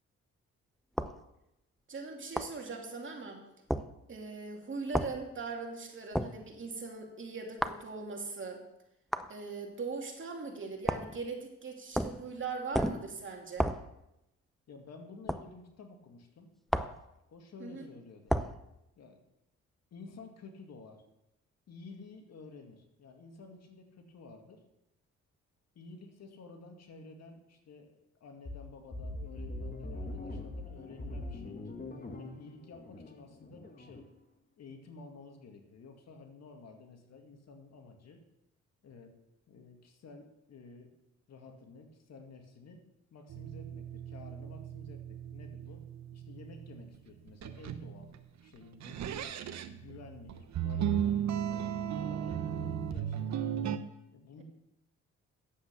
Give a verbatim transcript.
Canım bir şey soracağım sana ama e, huyların, davranışların hani bir insanın iyi ya da kötü olması e, doğuştan mı gelir? Yani genetik geçişli huylar var mıdır sence? Ya ben bununla ilgili bir kitap okumuştum. O Hı şöyle hı. söylüyordu. Ya insan kötü doğar. İyiliği öğrenir. Yani insanın içinde kötü vardır. İyilikse sonradan çevreden işte anneden, babadan, öğretmenden, arkadaşlardan öğrenilen bir şeydir. Yani iyilik yapmak için aslında şey eğitim almamız gerekiyor. Yoksa hani normalde mesela insanın amacı e, e, kişisel e, rahatını, kişisel nefsini maksimize etmektir. Kârını maksimize etmektir. Nedir bu? İşte yemek yemek istiyorsun mesela en doğal şekilde. Güvenlik, barınma. Bunlar en temel ihtiyaçlar. E, bunun